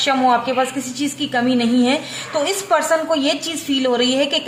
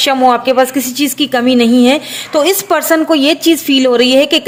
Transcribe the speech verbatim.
हो, आपके पास किसी चीज़ की कमी नहीं है, तो इस पर्सन को ये चीज़ फील हो रही है कि